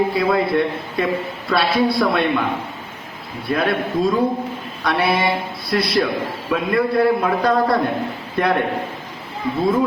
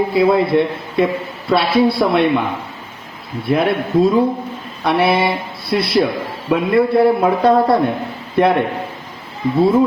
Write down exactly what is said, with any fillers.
કહેવાય છે કે પ્રાચીન સમયમાં જ્યારે ગુરુ અને શિષ્ય બંને જ્યારે મળતા હતા ને ત્યારે ગુરુ